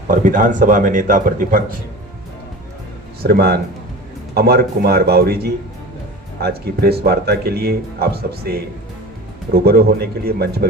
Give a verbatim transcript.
और विधानसभा में नेता प्रतिपक्ष श्रीमान अमर कुमार बावरी जी आज की प्रेस वार्ता के लिए आप सबसे रूबरू होने के लिए मंच पर